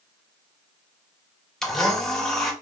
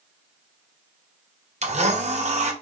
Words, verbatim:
(no speech)